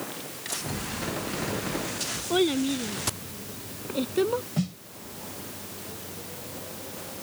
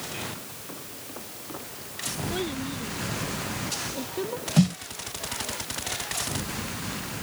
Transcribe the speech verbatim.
Hola, miren. Estamos